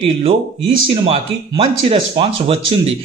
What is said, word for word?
ఈ సినిమాకి మంచి రెస్పాన్స్ వచ్చింది.